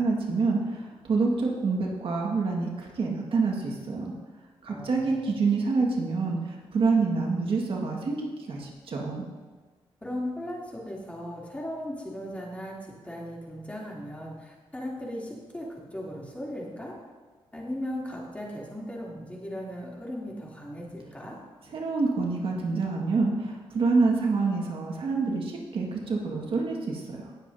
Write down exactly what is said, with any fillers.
사라지면 도덕적 공백과 혼란이 크게 나타날 수 있어요. 갑자기 기준이 사라지면 불안이나 무질서가 생기기가 쉽죠. 그런 혼란 속에서 새로운 지도자나 집단이 등장하면 사람들이 쉽게 그쪽으로 쏠릴까? 아니면 각자 개성대로 움직이려는 흐름이 더 강해질까? 새로운 권위가 등장하면 불안한 상황에서 사람들이 쉽게 그쪽으로 쏠릴 수 있어요.